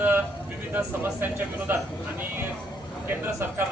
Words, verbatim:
विविध समस्यांच्या विरोधात आणि केंद्र सरकार